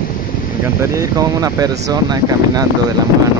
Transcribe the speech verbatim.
Me encantaría ir con una persona caminando de la mano.